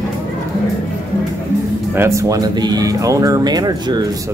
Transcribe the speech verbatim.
That's one of the owner managers